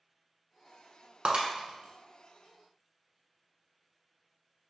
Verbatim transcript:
(no speech)